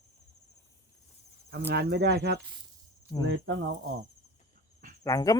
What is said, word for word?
ทำงานไม่ได้ครับเลยต้องเอาออกหลังก็